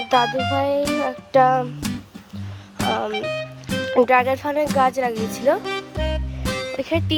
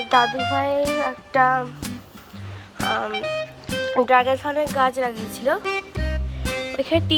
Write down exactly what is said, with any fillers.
দাদু ভাই একটা ড্রাগন ফলের গাছ লাগিয়েছিল। এখানে